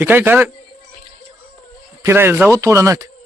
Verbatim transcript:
हे काय कर फिरायला जाऊ थोडं नट